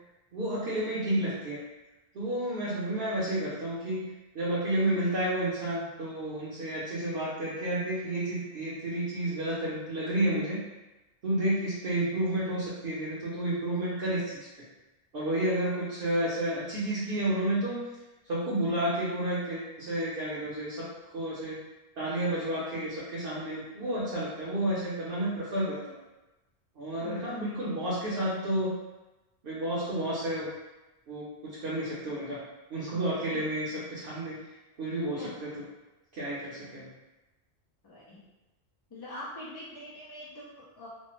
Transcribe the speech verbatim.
वो अकेले में ही ठीक लगती है। तो वो मैं स मैं वैसे ही करता हूँ कि जब अकेले में मिलता है वो इंसान, तो उनसे अच्छे से बात करके, यार देख ये चीज़ ये तेरी चीज़ गलत लग लग रही है मुझे, तू देख इस पे इम्प्रूवमेंट हो सकती है तेरे, तो तू इम्प्रूवमेंट कर इस चीज़ पे। और वही अगर कुछ ऐसा अच्छी चीज़ की है उन्होंने, तो सबको बुला के पूरा एक ऐसे क्या कहते हैं उसे, सबको ऐसे तालियाँ बजवा के सबके सामने, वो अच्छा लगता है, वो ऐसे करना मैं प्रेफ़र करता हूँ। और हाँ, बिल्कुल बॉस के साथ तो भाई बॉस तो बॉस है, वो कुछ कर नहीं सकते उनका। उनको तो अकेले में सबके सामने कुछ भी बोल सकते हैं, तो क्या ही कर सकें हम। वही। मतलब आप फीडबैक देने में तो